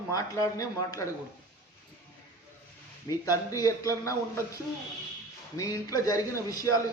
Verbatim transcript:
మాట్లాడనే మాట్లాడకూడదు. మీ తండ్రి ఎట్లన్నా ఉండొచ్చు, మీ ఇంట్లో జరిగిన విషయాలు